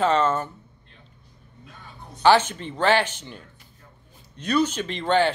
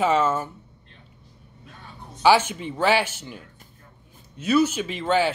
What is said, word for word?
time, I should be rationing. You should be rationing.